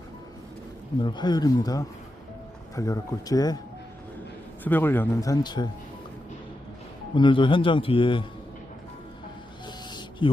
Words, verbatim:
오늘 화요일입니다. 달려라 꼴찌의 새벽을 여는 산책. 오늘도 현장 뒤에